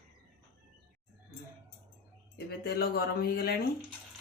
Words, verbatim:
एबे तेल गरम हो गलानी